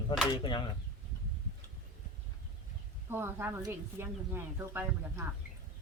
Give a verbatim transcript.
พอดีก็ยังอ่ะพ่อทราบมันเร่งเสียงอยู่ไงโทรไปบริษัท